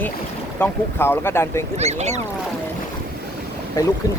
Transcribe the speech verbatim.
ต้องคุกเข่าแล้วก็ดันตัวเองขึ้นอย่างนี้ไปลุกขึ้น